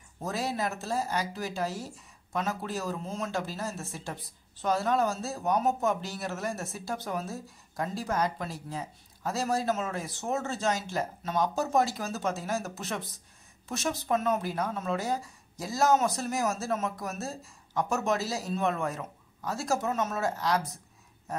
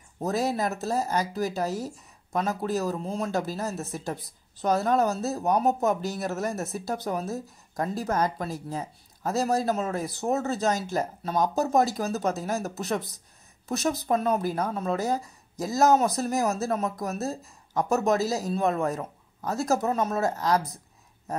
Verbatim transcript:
ஒரே நேரத்தில் ஆக்டிவேட் ஆகி பண்ணக்கூடிய ஒரு மூமெண்ட் அப்படின்னா இந்த சிட்டப்ஸ். ஸோ அதனால் வந்து வார்ம் அப் அப்படிங்கிறதுல இந்த சிட்டப்ஸை வந்து கண்டிப்பாக ஆட் பண்ணிக்கங்க. அதே மாதிரி நம்மளுடைய ஷோல்டர் ஜாயிண்ட்டில் நம்ம அப்பர் பாடிக்கு வந்து பார்த்திங்கன்னா இந்த புஷ்அப்ஸ் புஷ்அப்ஸ் பண்ணோம் அப்படின்னா நம்மளுடைய எல்லா மசிலுமே வந்து நமக்கு வந்து அப்பர் பாடியில் இன்வால்வ் ஆயிரும். அதுக்கப்புறம் நம்மளோட ஆப்ஸ்